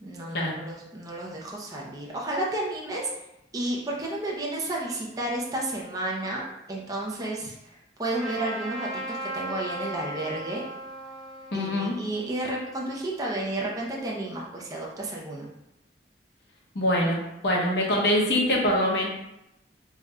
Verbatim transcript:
No, no Claro. los no los dejo salir. Ojalá te animes y, ¿por qué no me vienes a visitar esta semana? Entonces, puedes ver algunos gatitos que tengo ahí en el albergue y Ujú. y y de re con tu hijita ven y de repente te animas, pues, si adoptas alguno. Bueno, bueno, me convenciste por lo menos.